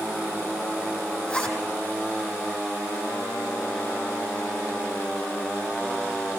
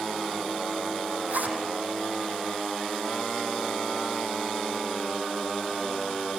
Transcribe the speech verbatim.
(no speech)